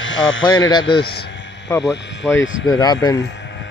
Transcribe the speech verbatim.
uh, planted at this public place that I've been